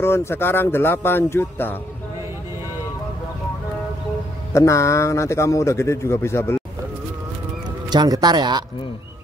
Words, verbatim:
Turun sekarang delapan juta. Tenang, nanti kamu udah gede juga bisa beli. Jangan getar ya. Hmm.